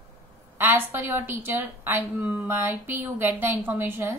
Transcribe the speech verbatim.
as per your teacher, I might be you get the information